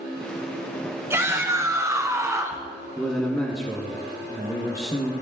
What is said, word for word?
It was an adventure, and we were soon